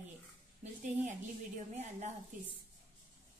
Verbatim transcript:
मिलते हैं अगली वीडियो में। अल्लाह हाफिज।